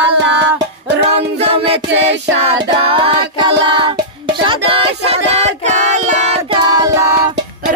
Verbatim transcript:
রং জমেছে সাদা কালা, সাদা সাদা কালা কালা।